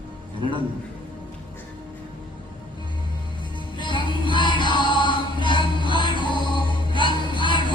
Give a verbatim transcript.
ಎರಡು ನಿಮಿಷ